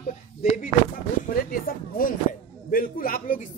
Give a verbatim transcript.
देवी देवता बहुत बड़े, ये सब ढोंग है। बिल्कुल आप लोग